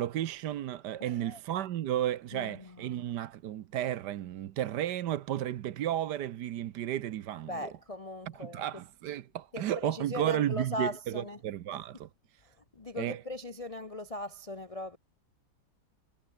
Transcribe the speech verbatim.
location eh, è nel fango, eh, cioè è in una un terra, in un terreno e potrebbe piovere e vi riempirete di Beh, fango. comunque, che, Fantastico! che Ho precisione ancora il biglietto anglosassone. conservato. Dico che E precisione anglosassone proprio.